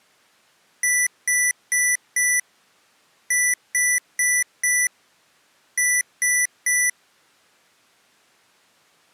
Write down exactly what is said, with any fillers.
(no speech)